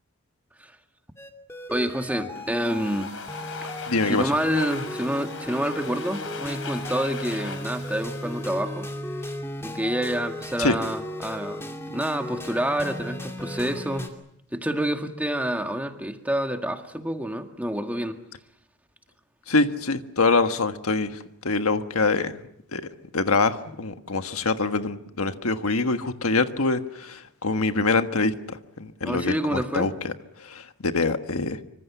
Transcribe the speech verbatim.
Oye, José, em, Dime si qué no pasó. mal, si no, si no mal recuerdo, me habéis comentado de que nada, estabas buscando un trabajo y que ella ya Sí, empezara a, nada, a postular, a tener estos procesos. De hecho, creo que fuiste a, a una entrevista de trabajo hace poco, ¿no? No me acuerdo bien. sí, sí, toda la razón. Estoy, estoy en la búsqueda de, de- de trabajo como, como asociado tal vez de un, de un estudio jurídico y justo ayer tuve como mi primera entrevista en, en ¿No? ¿En lo que es serio cómo como te esta fue? búsqueda de pega. Eh,